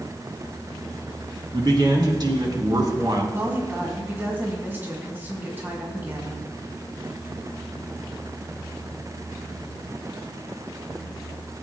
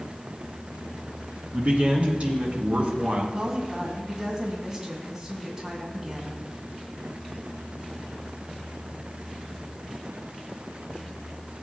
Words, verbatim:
We began to deem it worthwhile. Well, he thought, if he does any mischief, he'll soon get tied up again.